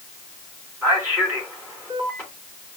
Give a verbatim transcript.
Nice shooting.